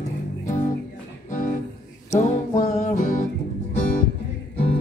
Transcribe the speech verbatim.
Don't worry.